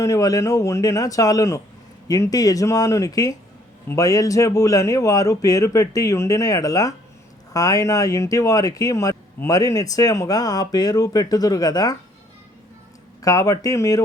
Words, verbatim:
వలెను ఉండిన చాలును. ఇంటి యజమానునికి బయల్జెబూలని వారు పేరు పెట్టి ఉండిన ఎడల ఆయన ఇంటి వారికి మరి నిశ్చయముగా ఆ పేరు పెట్టుదురు కదా. కాబట్టి మీరు